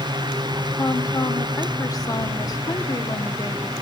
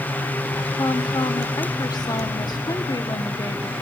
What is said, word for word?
Tom saw the Piper sign was hungry when the day was